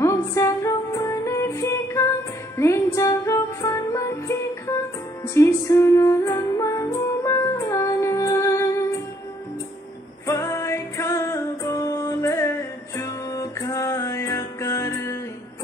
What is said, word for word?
một già rộng mưa nơi phía khác lên trao rộng phán mất phía khác chỉ sự nô lăng mà ngu mà nè phải khá bồ lê chú khai